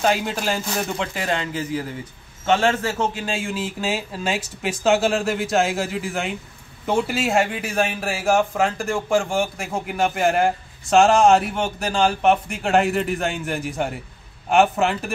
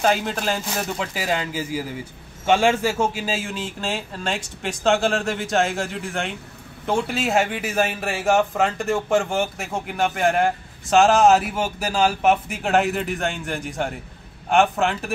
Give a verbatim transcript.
ढाई metre length के दुपट्टे रहणगे जी इहदे विच। कलर्स देखो किन्ने यूनीक ने। नैक्सट पिस्ता कलर दे विच आएगा जी डिजाइन, टोटली हैवी डिजाइन रहेगा। फ्रंट दे उपर वर्क देखो कितना प्यारा है, सारा आरी वर्क दे नाल पफ दी कढ़ाई दे डिजाइन्स हैं जी सारे। आ फ्रंट